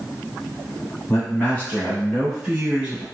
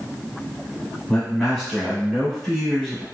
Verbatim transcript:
Let Master have no fears of